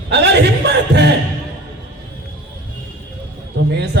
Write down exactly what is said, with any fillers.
अगर हिम्मत है तो मेरे